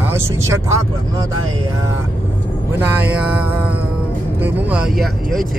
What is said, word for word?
ở Sunset Park là đây bên này tôi muốn giới thiệu